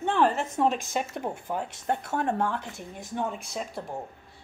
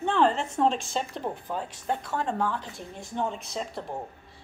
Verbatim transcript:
No, that's not acceptable, folks. That kind of marketing is not acceptable.